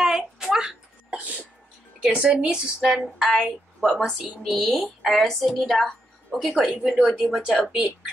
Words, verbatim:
Hai. Wah. Okay, so ni susunan I buat masa ini. I rasa ni dah okay kot, even though dia macam a bit